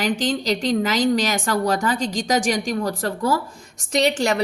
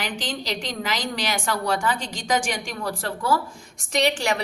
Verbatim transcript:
nineteen eighty nine में ऐसा हुआ था कि गीता जयंती महोत्सव को स्टेट लेवल